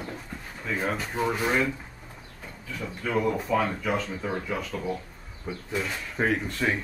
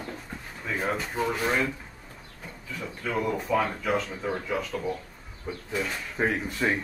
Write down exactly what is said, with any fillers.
There you go, the drawers are in. Just have to do a little fine adjustment, they're adjustable. But uh, there you can see